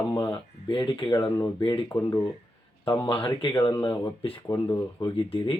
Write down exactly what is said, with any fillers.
ತಮ್ಮ ಬೇಡಿಕೆಗಳನ್ನು ಬೇಡಿಕೊಂಡು ತಮ್ಮ ಹರಕೆಗಳನ್ನು ಒಪ್ಪಿಸಿಕೊಂಡು ಹೋಗಿದ್ದೀರಿ.